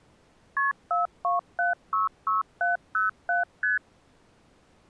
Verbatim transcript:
(no speech)